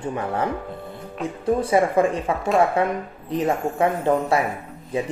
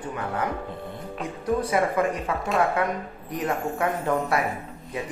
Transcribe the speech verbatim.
tujuh malam, hmm. itu server e-faktur akan dilakukan downtime. Jadi